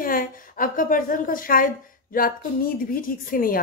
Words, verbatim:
है, आपका पर्सन को शायद रात को नींद भी ठीक से नहीं आ